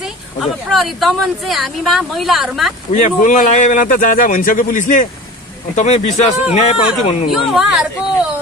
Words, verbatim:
अब प्रहरी दमन चाहिँ हामीमा महिलाहरुमा उहाँ बोल्न लागेको बेला त जाजा भनिसक्यो पुलिसले तपाई विश्वास न्याय पाउँछ भन्नु यो उहाँहरुको